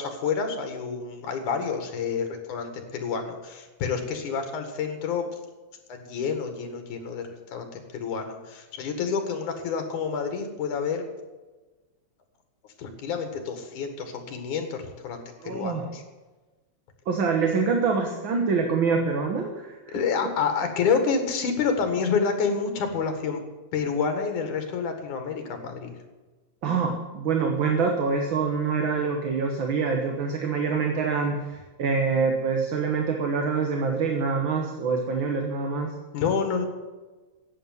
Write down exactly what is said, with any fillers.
afueras hay, un, hay varios eh, restaurantes peruanos, pero es que si vas al centro está lleno, lleno, lleno de restaurantes peruanos. O sea, yo te digo que en una ciudad como Madrid puede haber pues, tranquilamente doscientos o quinientos restaurantes peruanos. O sea, ¿les encanta bastante la comida peruana? Eh, a, a, creo que sí, pero también es verdad que hay mucha población peruana y del resto de Latinoamérica en Madrid. Ah, bueno, buen dato. Eso no era algo que yo sabía. Yo pensé que mayormente eran eh, pues solamente pobladores de Madrid nada más, o españoles nada más. No, no,